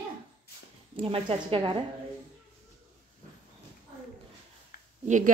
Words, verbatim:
ये हमारी चाची का घर है। ये